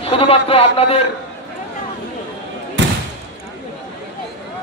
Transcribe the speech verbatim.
শুধুমাত্র আপনাদের